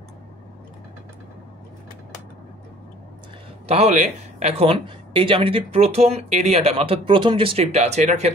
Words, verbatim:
তাহলে এখন এই যে আমি যদি প্রথম এরিয়াটা অর্থাৎ প্রথম যে স্ট্রিপটা আছে এটার ক্ষেত্রে